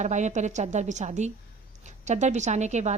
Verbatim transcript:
भाई में पहले चादर बिछा दी। चादर बिछाने के बाद